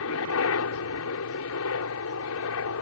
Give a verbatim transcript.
(no speech)